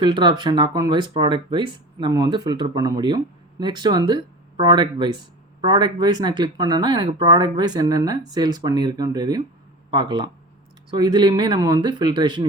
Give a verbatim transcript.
Filter option account wise product wise நம்ம வந்து filter பண்ண முடியும். நெக்ஸ்ட்டு வந்து ப்ராடக்ட் வைஸ் ப்ராடக்ட் வைஸ் நான் கிளிக் பண்ணேன்னா எனக்கு ப்ராடக்ட் வைஸ் என்னென்ன சேல்ஸ் பண்ணியிருக்குன்றதையும் பார்க்கலாம். ஸோ இதுலேயுமே நம்ம வந்து ஃபில்ட்ரேஷன்